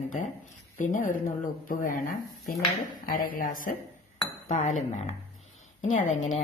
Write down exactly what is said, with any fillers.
പിന്നെ ഒരു നുള്ളു ഉപ്പ് വേണം, പിന്നെ ഒരു അര ഗ്ലാസ് പാലും വേണം. ഇനി അതെങ്ങനെയാണ്